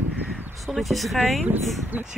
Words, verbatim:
Zonnetje schijnt.